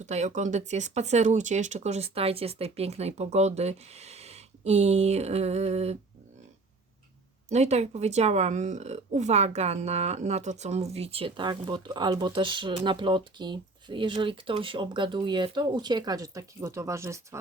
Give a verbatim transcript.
tutaj o kondycję, spacerujcie, jeszcze korzystajcie z tej pięknej pogody. I yy, no i tak jak powiedziałam, uwaga na, na to, co mówicie, tak? Bo, albo też na plotki. Jeżeli ktoś obgaduje, to uciekać od takiego towarzystwa.